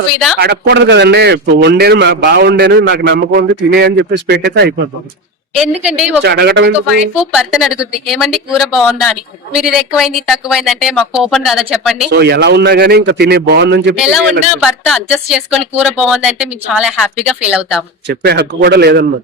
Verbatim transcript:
అడగకూడదు కదండి. ఇప్పుడు వండేను బాగుండేను నాకు నమ్మకం ఉంది తినే అని చెప్పేసి పెట్టేస్తే అయిపోతుంది. ఎందుకంటే ఒక వైఫ్ భర్తను అడుగుద్ది ఏమండి కూర బాగుందా అని, మీరు ఇది ఎక్కువైంది తక్కువైంది అంటే మాకు కోపం రాదా చెప్పండి. ఎలా ఉన్నా గానీ ఇంకా తినే బాగుందని చెప్పి ఎలా ఉన్నా భర్త అడ్జస్ట్ చేసుకొని కూర బాగుంది అంటే మేము చాలా హ్యాపీగా ఫీల్ అవుతాం. చెప్పే హక్కు కూడా లేదన్నమాట.